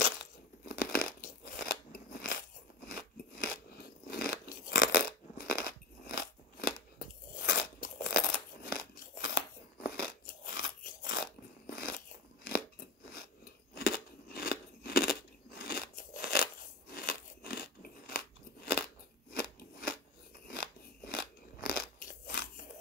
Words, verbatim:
(no speech)